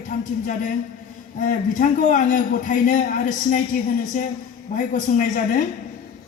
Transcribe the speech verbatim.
थामथिम जादों बिथांखौ आङो गथायनो आरो सिनायथि होनोसो बाहाय गसंनाय जादों।